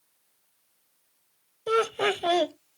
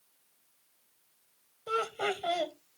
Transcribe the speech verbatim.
(no speech)